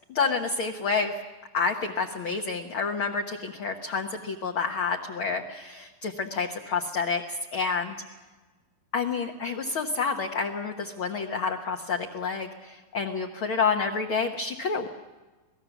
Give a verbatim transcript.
Done in a safe way, I think that's amazing. I remember taking care of tons of people that had to wear different types of prosthetics, and I mean, it was so sad, like, I remember this one lady that had a prosthetic leg, and we would put it on every day, but she couldn't